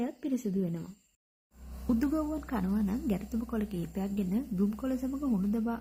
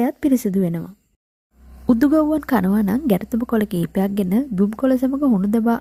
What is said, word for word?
එයත් පිරිසිදු වෙනවා. උද්දුගව්වන් කනවා නම් ගැටතුඹ කොළ කීපයක් ගෙන දුම් කොළ සමග හුණු දබා